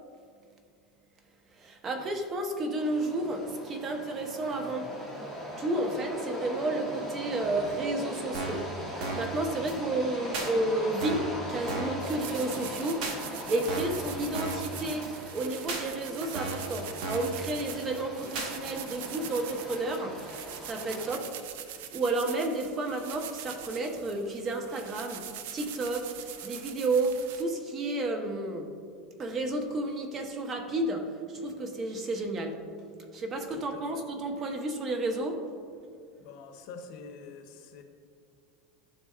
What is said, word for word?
Après, je pense que de nos jours, ce qui est intéressant avant tout, en fait, c'est vraiment le côté euh, réseaux sociaux. Maintenant, c'est vrai qu'on vit quasiment que de réseaux sociaux et créer son identité au niveau des réseaux, c'est important. Alors, on crée les événements professionnels des groupes d'entrepreneurs, ça peut être top. Ou alors même des fois maintenant, il faut se faire connaître, euh, utiliser Instagram, TikTok, des vidéos, tout ce qui est euh, réseau de communication rapide, je trouve que c'est génial. Je ne sais pas ce que tu en penses, de ton point de vue sur les réseaux. Bah, ça c'est